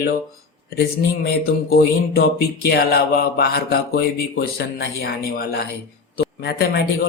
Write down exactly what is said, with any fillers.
Reasoning में तुमको इन topic के अलावा बाहर का कोई भी क्वेश्चन नहीं आने वाला है। तो मैथमेटिकल